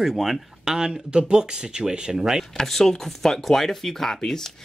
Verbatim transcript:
everyone on the book situation, right? I've sold qu quite a few copies,